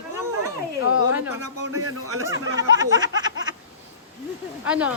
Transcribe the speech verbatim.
Oo, oh, ano? Panapaw na yan, no? Alas na lang ako. Ano?